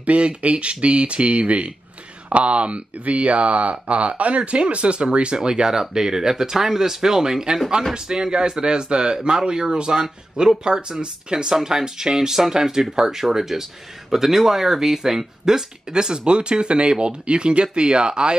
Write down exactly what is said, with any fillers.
big H D T V. Um, the uh, uh, entertainment system recently got updated at the time of this filming, and understand, guys, that as the model year rolls on, little parts and can sometimes change, sometimes due to part shortages. But the new I R V thing, this this is Bluetooth enabled. You can get the uh, I